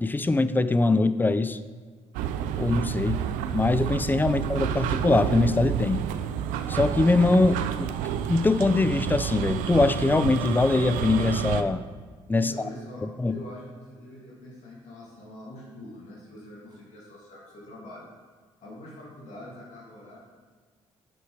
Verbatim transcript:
Dificilmente vai ter uma noite para isso, ou não sei. Mas eu pensei realmente em faculdade particular, porque na minha cidade tem. Só que, meu irmão, do teu ponto de vista, assim, velho, tu acha que realmente valeria a pena ingressar nessa... Mas eu, eu acho que você deveria pensar em relação ao estudo, né? Se você vai conseguir associar com o seu trabalho. Algumas faculdades, a carga horária